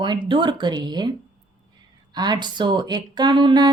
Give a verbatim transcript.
Point દૂર કરીએ. આઠસો એકાણુંના